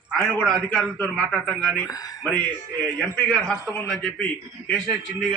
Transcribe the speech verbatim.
ఆయన కూడా అధికారులతో మాట్లాడటం కానీ, మరి ఎంపీ గారి హస్తం ఉందని చెప్పి కేశవ్ చిన్ని